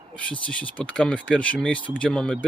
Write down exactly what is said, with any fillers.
wszyscy się spotkamy w pierwszym miejscu, gdzie mamy być.